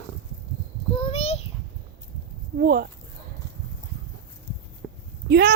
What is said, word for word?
Chloe? What? You have